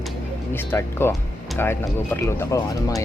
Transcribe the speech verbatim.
ini start ko kahit nag-overload ako. Ano mga